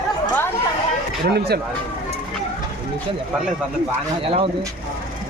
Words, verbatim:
రెండు నిమిషాలు రెండు నిమిషాలు పర్లేదు పర్లేదు బాగా ఎలా ఉంది